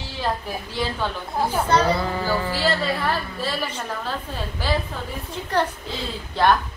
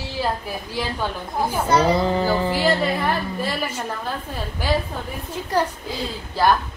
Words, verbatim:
atendiendo a los niños. Ah. Los fui a dejar, denle el abrazo y el beso, dice. Chicas. Y ya.